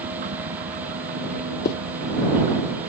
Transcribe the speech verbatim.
(no speech)